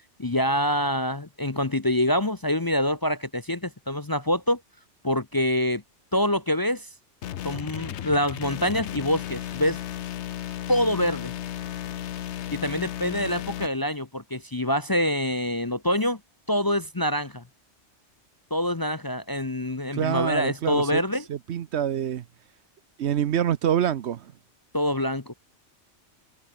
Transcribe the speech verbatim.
Y ya en cuantito llegamos, hay un mirador para que te sientes, te tomes una foto, porque todo lo que ves son las montañas y bosques, ves todo verde. Y también depende de la época del año, porque si vas en otoño, todo es naranja. Todo es naranja. En, en claro, primavera es claro, todo se, verde. Se pinta de... Y en invierno es todo blanco. Todo blanco.